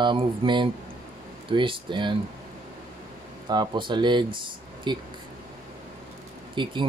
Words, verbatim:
uh, movement, twist, ayan. Tapos sa legs, kick, kicking